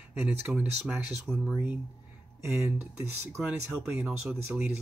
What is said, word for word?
and it's going to smash this one Marine. And this grunt is helping, and also this elite is